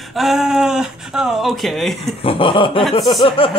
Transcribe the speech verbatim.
Uh, oh, okay. That's sad.